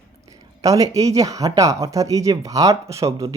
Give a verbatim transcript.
তাহলে এই যে হাঁটা অর্থাৎ এই যে ভার্ব শব্দটি